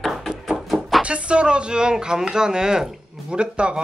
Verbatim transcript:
채 썰어준 감자는 물에다가